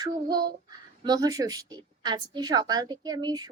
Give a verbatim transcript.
শুভ মহাষষ্ঠী। আজকে সকাল থেকে আমি